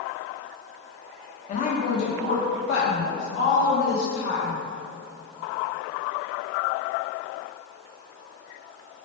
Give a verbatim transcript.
And I'm going to work buttons all this time.